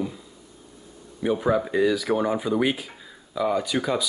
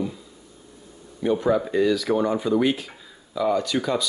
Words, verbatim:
Meal prep is going on for the week. Uh, two cups